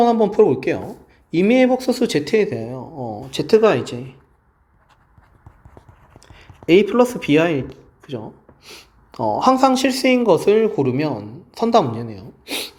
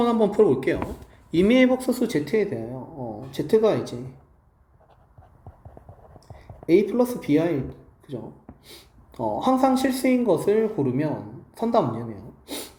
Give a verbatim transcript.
한번 풀어볼게요. 임의의 복소수 Z에 대하여 어, Z가 이제 A 플러스 BI 그죠? 어, 항상 실수인 것을 고르면 선다 문제네요.